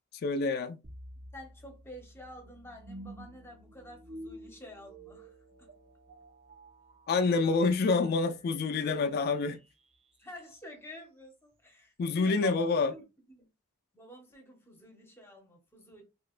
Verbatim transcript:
Söyle ya. Sen çok bir eşya aldığında annem baban ne der, bu kadar fuzuli şey alma. Annem babam şu an bana Fuzuli demedi abi. Sen şaka yapıyorsun. Fuzuli Benim ne babam baba? sürekli babam sürekli fuzuli şey alma. Fuzuli.